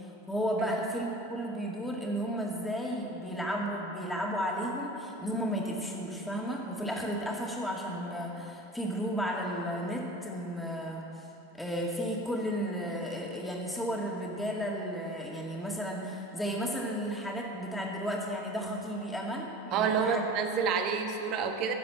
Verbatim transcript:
وهو بقى الفيلم كله بيدور ان هما ازاي بيلعبوا بيلعبوا عليهم ان هما ما يتقفشوش، فاهمه؟ وفي الاخر اتقفشوا عشان في جروب على النت في كل يعني صور الرجاله، يعني مثلا زي مثلا الحاجات بتاعت دلوقتي، يعني ده خطيبي امل اه اللي هو تنزل عليه صورة او كده